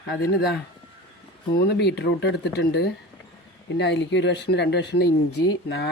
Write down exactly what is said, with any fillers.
അതിനിതാ മൂന്ന് ബീറ്റ്റൂട്ട് എടുത്തിട്ടുണ്ട്. പിന്നെ അതിലേക്ക് ഒരു കഷ്ണം രണ്ട് കഷ്ണം ഇഞ്ചി, നാല്